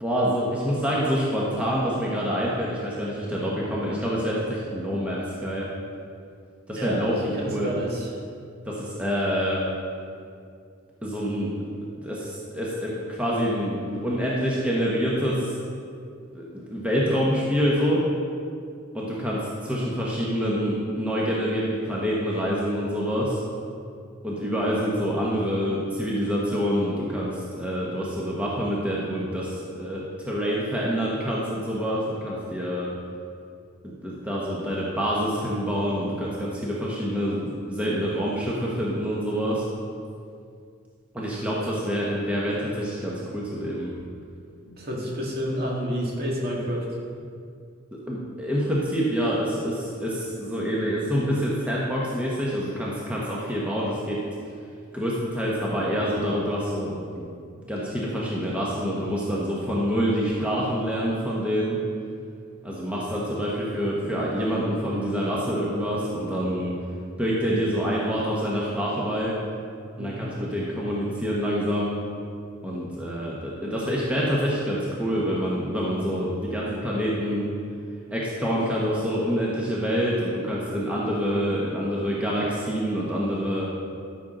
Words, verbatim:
Boah, so ich muss sagen, so spontan, was mir gerade einfällt, ich weiß gar nicht, wie ich da drauf gekommen bin. Ich glaube, es wäre tatsächlich No Man's Sky. Das wäre Ja, ich low-key kenn's gar cool. nicht. Das ist äh, so ein, es ist quasi ein unendlich generiertes Weltraumspiel so. Und du kannst zwischen verschiedenen neu generierten Planeten reisen und sowas. Und überall sind so andere Zivilisationen und du kannst, äh, du hast so eine Waffe, mit der du das äh, Terrain verändern kannst und sowas und kannst dir da so deine Basis hinbauen und du kannst ganz viele verschiedene seltene Raumschiffe finden und sowas. Und ich glaube, das wäre in der Welt tatsächlich ganz cool zu leben. Das hört sich ein bisschen an wie Space Minecraft. Im Prinzip, ja, es ist, ist so ähnlich. Es ist so ein bisschen Sandbox-mäßig, also du kannst, kannst auch viel bauen. Es geht größtenteils aber eher so darum, du hast so ganz viele verschiedene Rassen und du musst dann so von null die Sprachen lernen von denen. Also machst dann zum Beispiel für, für jemanden von dieser Rasse irgendwas und dann bringt der dir so ein Wort auf seiner Sprache bei und dann kannst du mit denen kommunizieren langsam. Und äh, das wäre wär tatsächlich ganz cool, wenn man, wenn man so die ganzen Planeten exploren kann auf so eine unendliche Welt und du kannst in andere, in andere Galaxien und andere